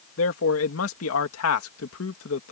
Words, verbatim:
Therefore, it must be our task to prove to the